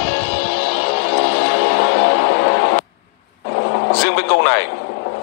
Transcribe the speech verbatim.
Riêng với câu này,